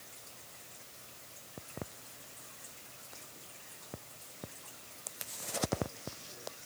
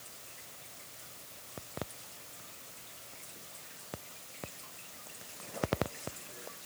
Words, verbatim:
(no speech)